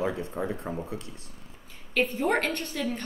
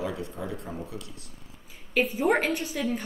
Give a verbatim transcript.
gift card to Crumbl Cookies. If you're interested in